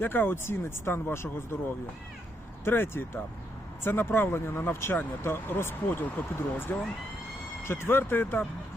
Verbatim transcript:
яка оцінить стан вашого здоров'я. Третій етап – це направлення на навчання та розподіл по підрозділам. Четвертий етап